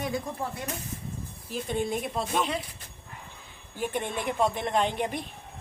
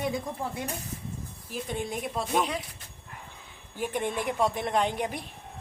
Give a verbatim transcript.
ये देखो पौधे में ये करेले के पौधे हैं, ये करेले के पौधे लगाएंगे अभी